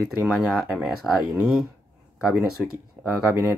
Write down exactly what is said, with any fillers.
diterimanya M S A ini kabinet suci, eh, kabinet